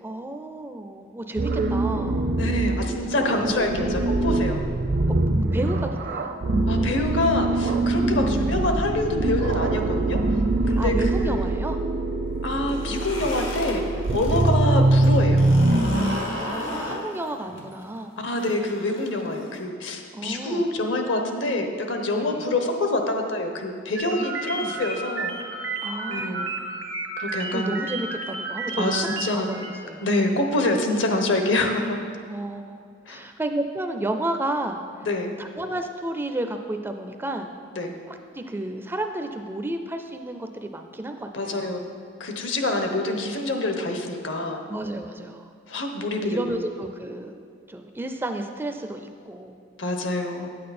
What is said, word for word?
어. 오 재밌겠다. 네. 아 진짜 강추할게요. 진짜 꼭 보세요. 어 배우가 누구예요? 아 배우가 그렇게 막 유명한 할리우드 배우는 아니었거든요. 아 근데 외국 그 영화예요? 아 미국 영화인데 언어가 불어예요. 아 한국 영화가 아니구나. 아 네. 그 외국 영화예요. 그 미국 어. 영화인 것 같은데 약간 영어, 불어 섞어서 왔다 갔다 해요. 그 배경이 프랑스여서 아. 음 그렇게 어 약간 너무 재밌겠다 그거. 한번 아 저도 꼭 진짜 찾아봐야겠어요. 네 꼭 보세요. 진짜 강추할게요. 어. 그러니까 이게 참 영화가 네. 다양한 스토리를 갖고 있다 보니까 네. 확실히 그 사람들이 좀 몰입할 수 있는 것들이 많긴 한 것 같아요. 맞아요. 그 두 시간 안에 모든 기승전결 다 있으니까 맞아요, 맞아요. 확 몰입이 되고 이러면서도 그 좀 일상의 스트레스도 잊고 맞아요.